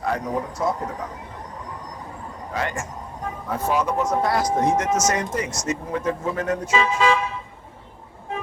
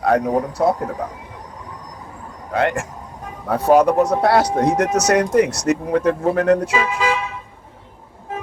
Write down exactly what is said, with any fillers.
I know what I'm talking about. Right? My father was a pastor. He did the same thing, sleeping with the women in the church.